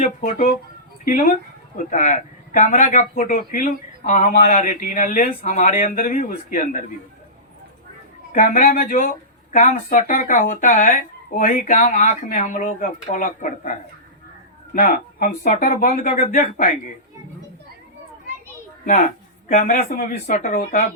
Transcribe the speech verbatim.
जो photo film होता है, कैमरा का फोटो फिल्म और हमारा रेटिना लेंस हमारे अंदर भी उसके अंदर भी होता है। कैमरा में जो काम शटर का होता है वही काम आंख में हम लोग का पलक करता है ना। हम शटर बंद करके देख पाएंगे ना, कैमरा से भी शटर होता है।